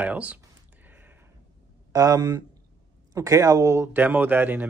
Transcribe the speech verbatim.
files. Um, okay, I will demo that in a